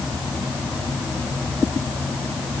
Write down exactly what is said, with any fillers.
(no speech)